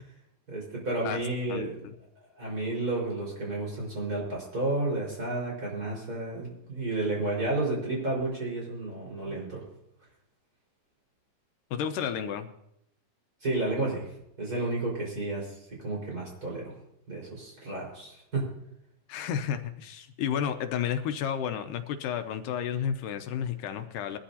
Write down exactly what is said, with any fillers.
Este, pero a mí, Bastante. a mí lo- los que me gustan son de al pastor, de asada, carnaza y de lengua. Ya los de tripa, buche y esos no, no le entro. ¿No te gusta la lengua? Sí, la lengua sí. Es el único que sí, así como que más tolero de esos raros. Y bueno, eh, también he escuchado, bueno, no he escuchado, de pronto hay unos influencers mexicanos que hablan